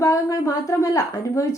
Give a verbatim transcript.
ഭാഗങ്ങൾ മാത്രമല്ല അനുഭവിച്ചു